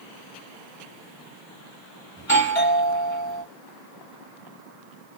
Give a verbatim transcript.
(no speech)